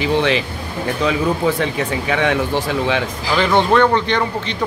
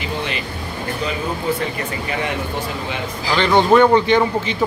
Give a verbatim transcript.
De, de todo el grupo es el que se encarga de los doce lugares. A ver, los voy a voltear un poquito